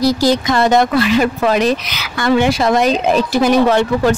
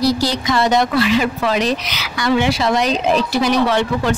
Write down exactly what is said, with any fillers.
Cake খাওয়া দাওয়া করার পরে আমরা সবাই একটুখানি গল্প করছি।